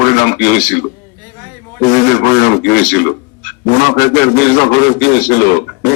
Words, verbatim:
পরিণাম কি হয়েছিল, পরিণাম কি হয়েছিল, মুনাফেকের বীজ দখলের কি হয়েছিল।